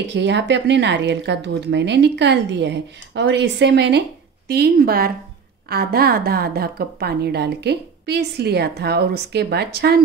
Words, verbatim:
देखिए यहाँ पे अपने नारियल का दूध मैंने निकाल दिया है और इसे मैंने तीन बार आधा आधा आधा कप पानी डाल के पीस लिया था और उसके बाद छान